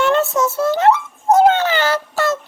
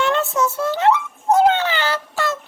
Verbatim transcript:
শেষ হয়ে গেল, এবার একটা